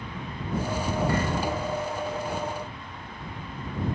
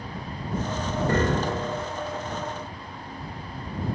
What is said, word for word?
(no speech)